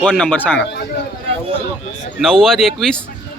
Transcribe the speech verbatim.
Phone number सांगा. नव्वद एकवीस